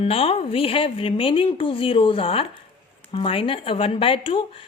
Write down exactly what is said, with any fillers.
Now we have remaining two zeros are minus one by two.